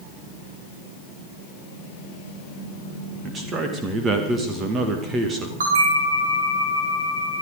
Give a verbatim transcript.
It strikes me that this is another case of